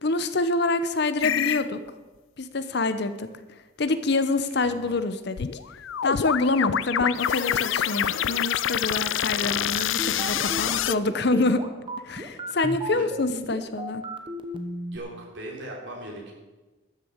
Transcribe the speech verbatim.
Bunu staj olarak saydırabiliyorduk. Biz de saydırdık. Dedik ki yazın staj buluruz dedik. Daha sonra bulamadık ve ben otelde çalışmaya gittim. Yani staj olarak saydıramadığımız bir şekilde kapanmış oldu konu. Sen yapıyor musun staj falan? Yok, benim de yapmam gerek.